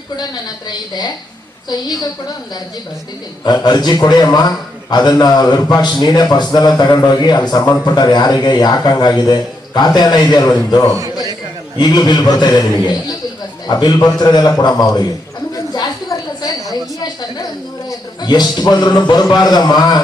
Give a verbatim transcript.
ಕೂಡ ನನ್ನ ಹತ್ರ ಇದೆ. ಸೊ ಈಗ ಕೂಡ ಒಂದು ಅರ್ಜಿ ಬರ್ತಿದ್ದೀನಿ. ಅರ್ಜಿ ಕೊಡಿ ಅಮ್ಮ. ಅದನ್ನ ವಿರೂಪಾಕ್ಷ ನೀನೇ ಪರ್ಸನಲ್ ಆಗಿ ತಗೊಂಡೋಗಿ ಅಲ್ಲಿ ಸಂಬಂಧಪಟ್ಟ ಯಾರಿಗೆ ಯಾಕೆ ಹಂಗಾಗಿದೆ ಖಾತೆ ಎಲ್ಲ ಇದೆಯಲ್ವ ನಿಮ್ದು? ಈಗಲೂ ಬಿಲ್ ಬರ್ತಾ ಇದೆ ನಿಮಗೆ? ಆ ಬಿಲ್ ಬರ್ತಿರೋದೆಲ್ಲ ಕೊಡಮ್ಮ ಅವರಿಗೆ. ಎಷ್ಟು ಬಂದ್ರು ಬರಬಾರ್ದಮ್ಮ.